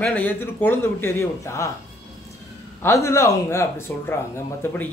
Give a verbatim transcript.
மேலே ஏற்றிட்டு கொழுந்து விட்டு எரிய விட்டா அதில் அவங்க அப்படி சொல்கிறாங்க. மற்றபடி